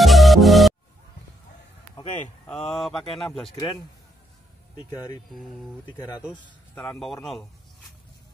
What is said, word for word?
Oke, uh, pakai enam belas grand tiga ribu tiga ratus setelan power nol.